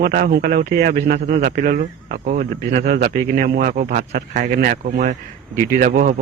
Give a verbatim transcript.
মই তাৰ সোনকালে উঠি বিছনা চাদৰ জাপি ললো আকৌ বিছনা চাদৰ জাপি কিনে মই আকৌ ভাত চাত খাই কিনে আকৌ মই ডিউটি যাব হ'ব